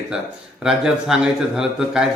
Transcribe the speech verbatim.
राज्यात सांगायचं झालं तर काय